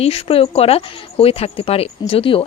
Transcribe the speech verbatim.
বিষ প্রয়োগ করা হয়ে থাকতে পারে। যদিও